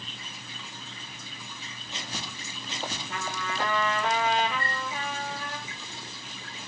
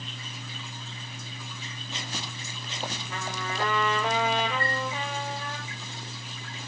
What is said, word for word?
(no speech)